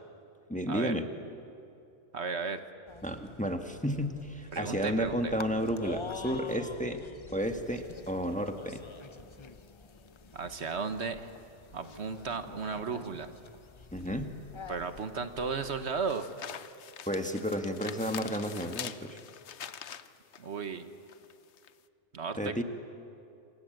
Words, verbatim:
Dí- A ver, Dígame. a ver, a ver. Ah, bueno, ¿hacia Pregunta y dónde apunta pregunta. una brújula? ¿Sur, este, oeste o norte? ¿Hacia dónde apunta una brújula? Ujú. Pero apuntan todos esos lados. Pues sí, pero siempre se va marcando hacia el norte. Uy, Te norte. di-